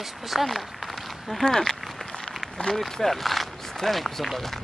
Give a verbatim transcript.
På söndag. Aha. Och då är det kväll. Träning på söndagar.